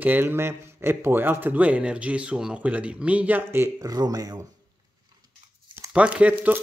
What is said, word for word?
Kelme, e poi altre due energy sono quella di Miglia e Romeo. Pacchetto